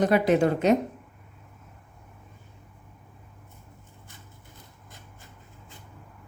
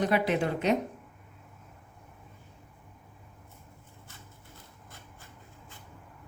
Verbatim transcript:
Cut ചെയ്ത് കൊടുക്കേ.